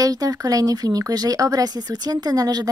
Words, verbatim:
Witam w kolejnym filmiku. Jeżeli obraz jest ucięty, należy dać